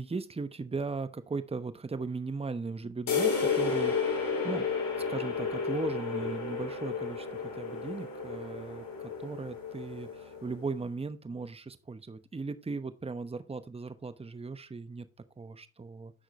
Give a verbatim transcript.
Есть ли у тебя какой-то вот хотя бы минимальный уже бюджет, который, ну, скажем так, отложенный небольшое количество хотя бы денег, э, которое ты в любой момент можешь использовать? Или ты вот прям от зарплаты до зарплаты живешь и нет такого, что